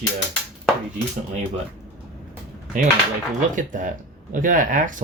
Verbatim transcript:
yeah, pretty decently, but anyway, like, look at that. Look at that axle.